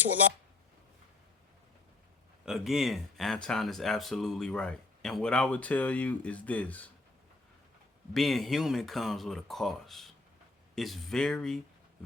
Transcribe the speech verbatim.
to a lot. Again, Anton is absolutely right. And what I would tell you is this. Being human comes with a cost. It's very